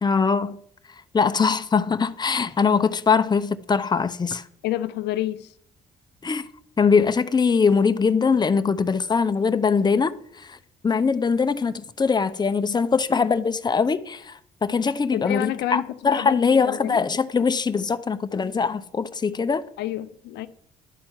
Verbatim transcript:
اه، لا تحفة. انا ما كنتش بعرف الف الطرحة اساسا. ايه ده، بتهزريش؟ كان بيبقى شكلي مريب جدا لان كنت بلفها من غير بندانة، مع ان البندانة كانت اخترعت يعني، بس انا ما كنتش بحب البسها قوي. فكان شكلي بيبقى تصدقي وانا مريب. كمان ما عارفة كنتش الطرحة بحب اللي البس هي واخدة البندانه. شكل وشي بالظبط، انا كنت بلزقها في قرصي كده. ايوه، أيوة.